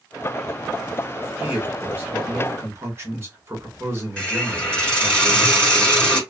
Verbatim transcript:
He, of course, had no compunctions for proposing a general.